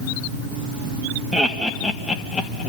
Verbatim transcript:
(no speech)